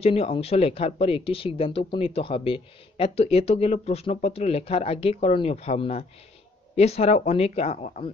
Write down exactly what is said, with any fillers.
প্রয়োজনীয় অংশ লেখার পরে একটি সিদ্ধান্ত উপনীত হবে। এত এত গেল প্রশ্নপত্র লেখার আগে করণীয় ভাবনা। এছাড়াও অনেক